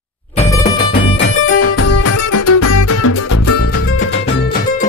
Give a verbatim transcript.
(no speech)